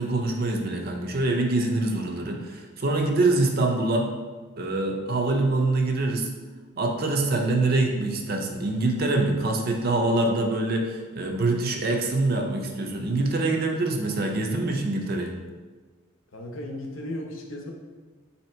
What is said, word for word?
konuşmayız bile kanka. Şöyle bir geziniriz oraları. Sonra gideriz İstanbul'a. Ee, havalimanına gireriz. Atlarız senle, nereye gitmek istersin? İngiltere mi? Kasvetli havalarda böyle e, British accent mi yapmak istiyorsun? İngiltere'ye gidebiliriz mesela. Gezdin mi hiç İngiltere'yi? Kanka İngiltere'yi yok hiç gezmedim.